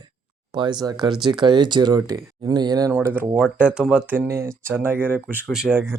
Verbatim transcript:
ಪಾಯಸ, ಕರ್ಜಿಕಾಯಿ, ಚಿರೋಟಿ ಇನ್ನು ಏನೇನು ಮಾಡಿದ್ರು ಹೊಟ್ಟೆ ತುಂಬ ತಿನ್ನಿ ಚೆನ್ನಾಗಿರಿ, ಖುಷಿ ಖುಷಿಯಾಗಿರಿ.